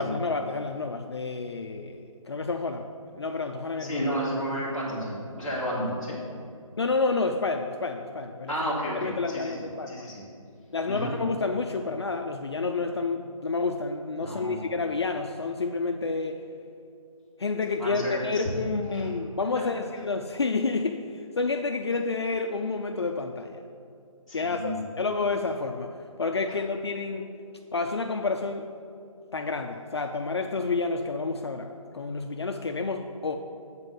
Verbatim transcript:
Las nuevas, las nuevas, de... Creo que es Tom Holland. No, perdón, Tom Holland. Sí, no, es Robert Pattinson. O sea, de Batman, sí. No, no, no, no, Spider, Spider, Spider. Ah, ok, ok. Sí, sí, sí, sí. Las nuevas no me gustan mucho, para nada. Los villanos no, están, no me gustan. No son ni siquiera villanos, son simplemente gente que quiere tener un... Vamos a decirlo así. Son gente que quiere tener un momento de pantalla. ¿Qué haces? Yo lo veo de esa forma. Porque es que no tienen... Es una comparación tan grande. O sea, tomar estos villanos que hablamos ahora con los villanos que vemos o